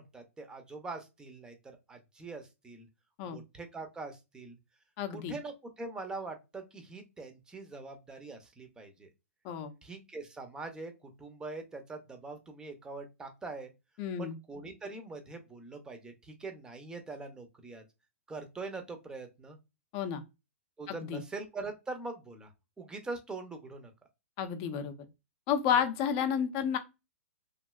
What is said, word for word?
म्हणतात ते आजोबा असतील, नाहीतर आजी असतील, हो. मोठे काका असतील, अगदी. कुठे ना कुठे मला वाटतं, की ही त्यांची जबाबदारी असली पाहिजे. हो. ठीक आहे, समाज आहे, कुटुंब आहे, त्याचा दबाव तुम्ही एकावर टाकताय, पण हं. कोणीतरी मध्ये बोललं पाहिजे. ठीक आहे, नाहीये त्याला नोकरी आज, करतोय ना तो प्रयत्न. हो ना. तो जर अगदी. नसेल करत, तर मग बोला. उगीचच तोंड उघडू नका. अगदी बरोबर. मग हो. वाद झाल्यानंतर ना